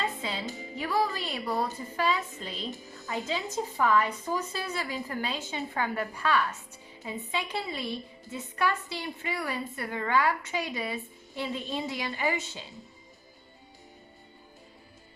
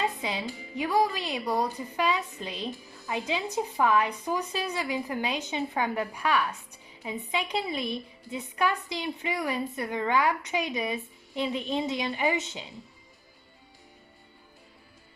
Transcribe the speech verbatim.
lesson, you will be able to firstly identify sources of information from the past, and secondly, discuss the influence of Arab traders in the Indian Ocean.